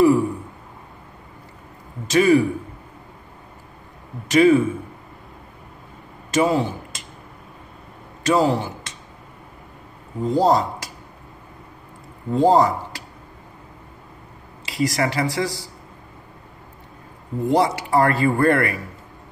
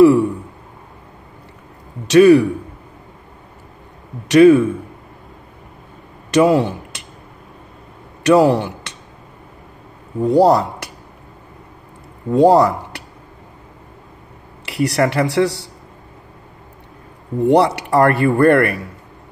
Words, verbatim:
do, do, do, don't, don't, want, want. Key sentences. What are you wearing?